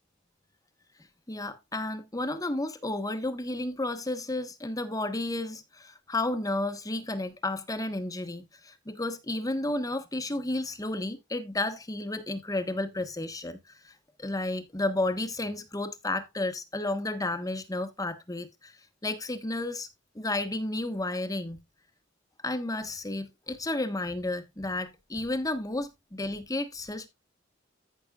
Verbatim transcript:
Yeah, and one of the most overlooked healing processes in the body is how nerves reconnect after an injury. Because even though nerve tissue heals slowly, it does heal with incredible precision. Like the body sends growth factors along the damaged nerve pathways, like signals guiding new wiring. I must say, it's a reminder that even the most delicate cyst